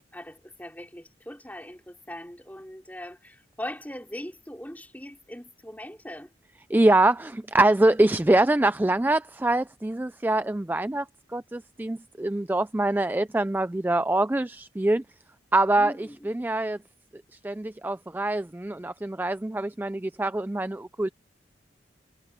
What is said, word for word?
Ah, das ist ja wirklich total interessant. Und, ähm, heute singst du und spielst Instrumente? Ja, also ich werde nach langer Zeit dieses Jahr im Weihnachtsgottesdienst im Dorf meiner Eltern mal wieder Orgel spielen, aber ich Mhm. bin ja jetzt ständig auf Reisen und auf den Reisen habe ich meine Gitarre und meine Ukul